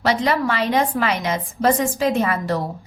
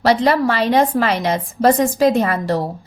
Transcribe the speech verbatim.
मतलब minus minus, बस इस पे ध्यान दो।